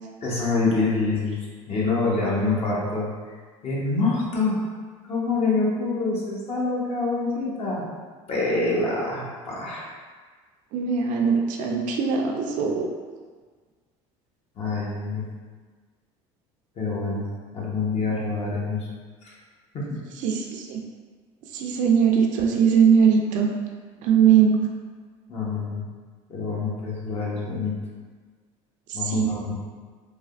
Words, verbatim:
Pessoal ingredir y no le da un infarto. En moto, ¿cómo le dio puros? Está loca, Blanquita. Pela, pa. Ay, hombre. Pero bueno, algún día rodaremos. Sí, señorito, sí, señorito. Amén. Amén. Pero bueno, pues lo del sueñito. Vamos, Sí. vamos.